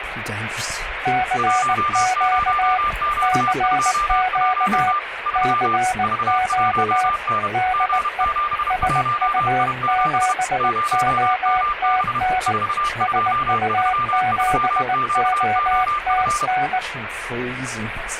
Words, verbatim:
pretty dangerous. I think there's, there's eagles, eagles and other sort of birds of prey uh, around the place. So yeah, today I had to travel more, you know, forty kilometres off to a, a second action, freezing. So